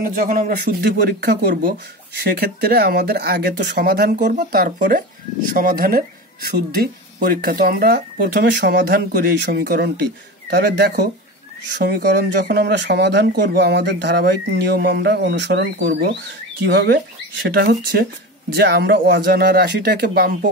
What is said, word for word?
যখন আমরা শুদ্ধি পরীক্ষা করব সেক্ষেত্রে আমাদের আগে তো সমাধান করব, তারপরে সমাধানের শুদ্ধি পরীক্ষা। তো আমরা প্রথমে সমাধান করি এই সমীকরণটি। তাহলে দেখো, সমীকরণ যখন আমরা সমাধান করব আমাদের ধারাবাহিক নিয়ম আমরা অনুসরণ করব। কিভাবে? সেটা হচ্ছে যে আমরা অজানা রাশিটাকে বাম